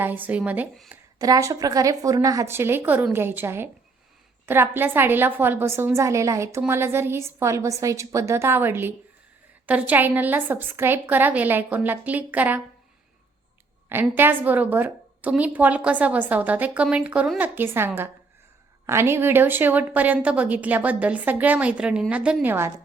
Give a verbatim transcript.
आहे सुईमध्ये। तर अशा प्रकारे पूर्ण हात शिलाई करून घ्यायची आहे। तर आपल्या साडीला फॉल बसवून झालेला आहे। तुम्हाला जर ही फॉल बसवायची पद्धत आवडली तर चॅनलला सबस्क्राइब करा, बेल आयकॉनला क्लिक करा आणि त्याचबरोबर तुम्ही फॉल कसा बसवता ते कमेंट करून नक्की सांगा। आणि व्हिडिओ शेवटपर्यंत बघितल्याबद्दल सगळ्या मैत्रिणींना धन्यवाद।